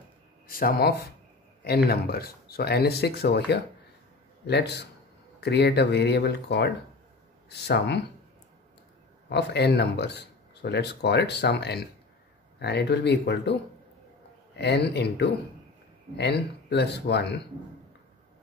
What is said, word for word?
sum of n numbers. So n is six over here. Let's create a variable called sum of n numbers. So let's call it sum n, and it will be equal to n into n plus one